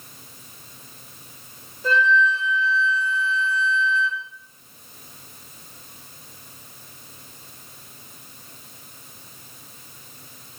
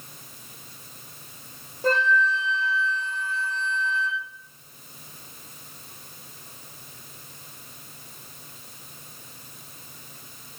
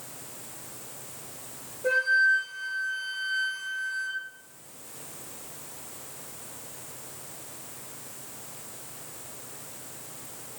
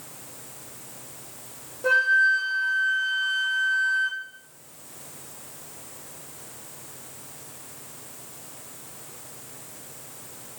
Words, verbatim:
(no speech)